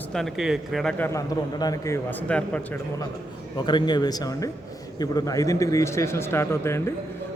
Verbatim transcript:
ప్రస్తుతానికి క్రీడాకారులు అందరూ ఉండడానికి వసంత ఏర్పాటు చేయడం వల్ల ఒక రింగే వేసామండి. ఇప్పుడు ఐదింటికి రిజిస్ట్రేషన్ స్టార్ట్ అవుతాయండి.